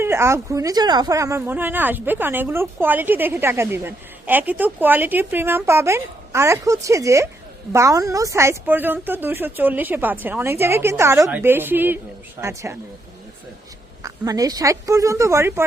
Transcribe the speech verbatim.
ঘূর্ণিঝড় অফার আমার মনে হয় না আসবে, কারণ এগুলোর কোয়ালিটি দেখে টাকা দিবেন। একই তো কোয়ালিটির প্রিমিয়াম পাবেন, আর এক হচ্ছে যে বাউন্ন সাইজ পর্যন্ত দুশো চল্লিশে পাচ্ছেন। অনেক জায়গায় কিন্তু আরো বেশি, আচ্ছা মানে ষাট পর্যন্ত বডি